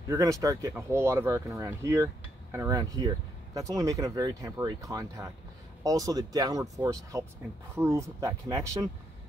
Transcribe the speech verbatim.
you're going to start getting a whole lot of arcing around here and around here. That's only making a very temporary contact. Also, the downward force helps improve that connection